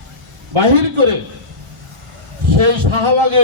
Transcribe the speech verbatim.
বাহির করে সেই শাহবাগে